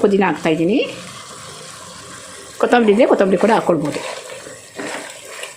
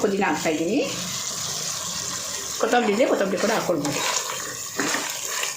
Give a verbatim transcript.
ಪುದೀನ ಹಾಕ್ತಾಯಿದ್ದೀನಿ. ಕೊತ್ತಂಬರಿ ಇದ್ದರೆ ಕೊತ್ತಂಬರಿ ಕೂಡ ಹಾಕ್ಕೊಳ್ಬೋದು.